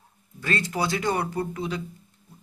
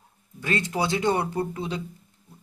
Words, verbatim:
bridge positive output to the